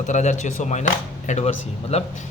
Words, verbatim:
सत्रह हज़ार छः सौ माइनस एडवर्स ही, मतलब